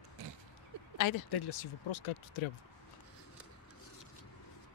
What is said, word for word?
Айде. Тегля си въпрос както трябва.